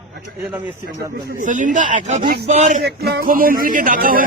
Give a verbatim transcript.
সেলিমদা, একাধিকবার মুখ্যমন্ত্রীকে ডাকা হয়েছে।